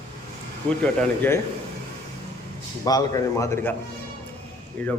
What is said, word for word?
కూర్చోటానికి balcony మాదిరిగా ఇది